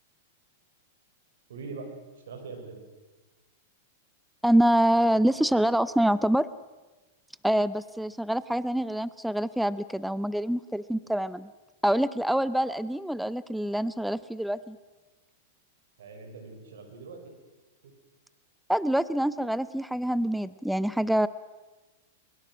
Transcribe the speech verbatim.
قولي لي بقى اشتغلت ايه قبل كده؟ انا لسه شغاله اصلا يعتبر. آه بس شغاله في حاجه تانية غير اللي انا كنت شغاله فيها قبل كده، ومجالين مختلفين تماما. اقول لك الاول بقى القديم ولا اقول لك اللي انا شغاله فيه دلوقتي؟ يعني نبدا باللي انت شغال فيه دلوقتي. لا، دلوقتي اللي انا شغاله فيه حاجه هاند ميد، يعني حاجه